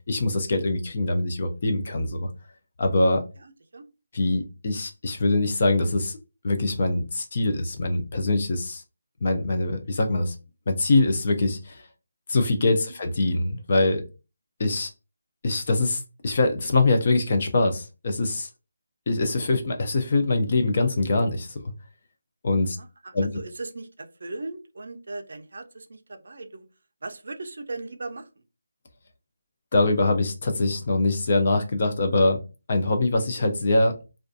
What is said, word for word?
ich muss das Geld irgendwie kriegen, damit ich überhaupt leben kann so. Aber Ja, sicher. wie ich ich würde nicht sagen, dass es wirklich mein Ziel ist, mein persönliches mein meine wie sagt man das? Mein Ziel ist wirklich, so viel Geld zu verdienen, weil ich ich das ist ich werde das macht mir halt wirklich keinen Spaß. Es ist es es erfüllt mei es erfüllt mein Leben ganz und gar nicht so. Und Aha, aha, also ist es nicht erfüllend und, äh, dein Herz ist nicht dabei. Du was würdest du denn lieber machen? Darüber habe ich tatsächlich noch nicht sehr nachgedacht, aber ein Hobby, was ich halt sehr